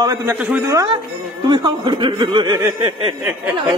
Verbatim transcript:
তুমি একটা ছবি তুলো, তুমি আমাকে ছবি তুলো।